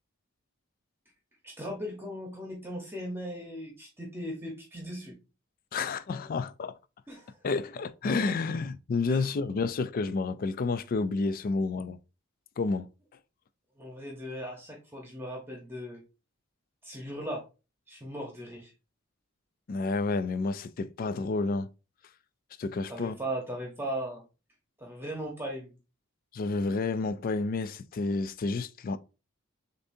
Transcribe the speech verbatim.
Tu te rappelles quand, quand on était en C M un et que tu t'étais fait pipi dessus? Bien sûr, bien sûr que je me rappelle. Comment je peux oublier ce moment-là? Comment? En vrai, de, à chaque fois que je me rappelle de ce jour-là, je suis mort de rire. Ouais, ouais, mais moi, c'était pas drôle, hein. Je te cache T'avais pas. pas, t'avais pas, t'avais vraiment pas aimé. J'avais vraiment pas aimé. C'était, c'était juste là.